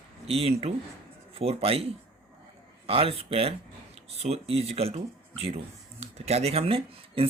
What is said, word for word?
E into four pi are square so E is equal to zero. तो क्या देखा हमने, इन